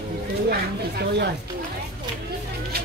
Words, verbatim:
Ito yan, ito yan.